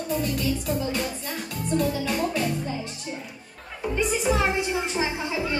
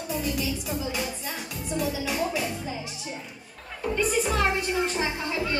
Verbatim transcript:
Only mix for both of us now. So more than a red flags check. This is my original track. I hope you